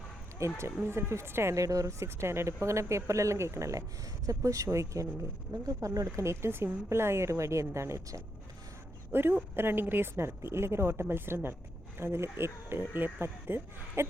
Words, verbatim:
Eight means fifth standard ഒരു six standard ഇപ്പോൾ അങ്ങനെ പേപ്പറിലെല്ലാം കേൾക്കണമല്ലേ. സോ ഇപ്പോൾ ചോദിക്കുകയാണെങ്കിൽ നമുക്ക് പറഞ്ഞു കൊടുക്കാൻ ഏറ്റവും സിമ്പിളായ ഒരു വഴി എന്താണെന്ന് വെച്ചാൽ ഒരു റണ്ണിങ് റേസ് നടത്തി, ഇല്ലെങ്കിൽ ഒരു ഓട്ട മത്സരം നടത്തി. അതിൽ എട്ട് അല്ലെങ്കിൽ പത്ത് എത്ര